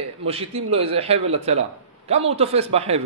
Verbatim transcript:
מושיטים לו איזה חבל הצלה. כמה הוא תופס בחבל?